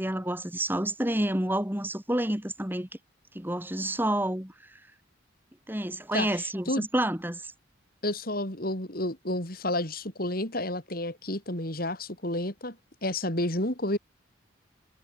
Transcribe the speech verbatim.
ela gosta de sol extremo, algumas suculentas também que que gostam de sol. Tem, você Tá, conhece tu essas plantas? eu só ouvi ou eu ouvi falar de suculenta, ela tem aqui também já suculenta, essa beijo nunca ouvi